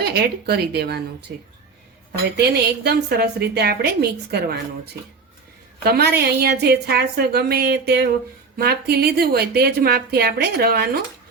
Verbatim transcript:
Add કરી દેવાનો છે। હવે તેને એકદમ સરસ રીતે આપણે મિક્સ કરવાનો છે। તમારે અહીંયા જે છાશ ગમે તે માપથી લીધું હોય તે જ માપથી આપણે રવાનો